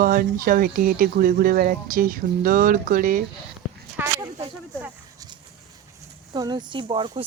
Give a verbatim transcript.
সব হেঁটে হেঁটে ঘুরে ঘুরে বেড়াচ্ছে সুন্দর করে। তনুশ্রী বরখুশ